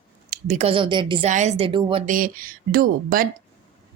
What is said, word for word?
because of their desires they do what they do. But